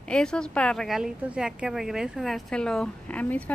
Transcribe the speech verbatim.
Esos para regalitos ya que regrese, dárselo a mis familiares.